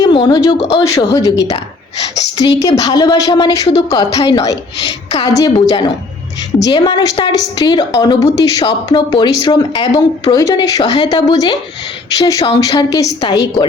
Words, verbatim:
মনোযোগ ও সহযোগিতা। স্ত্রীকে ভালোবাসা মানে শুধু কথাই নয়, কাজে বোঝানো। যে মানুষ তার স্ত্রীর অনুভূতি, স্বপ্ন, পরিশ্রম এবং প্রয়োজনের সহায়তা বুঝে, সে সংসারকে স্থায়ী করে।